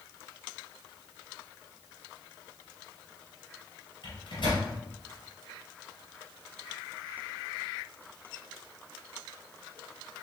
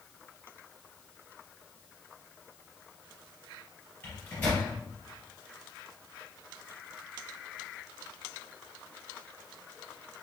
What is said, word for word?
(no speech)